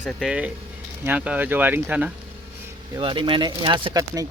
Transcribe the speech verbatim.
से थे यहाँ का जो वायरिंग था ना, ये वायरिंग मैंने यहाँ से कट नहीं